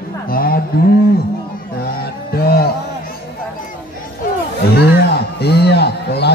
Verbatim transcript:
Aduh, ada. Iya, iya.